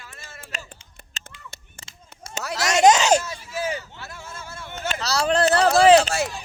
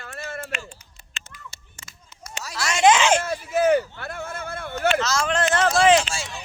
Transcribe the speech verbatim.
அவ்வளவுதான்.